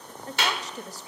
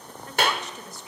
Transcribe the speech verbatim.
attached to the string.